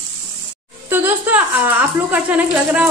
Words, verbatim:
तो दोस्तों आप लोग को अचानक लग रहा